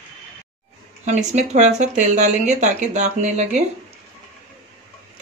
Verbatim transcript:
हम इसमें थोड़ा सा तेल डालेंगे ताकि दाग नहीं लगे।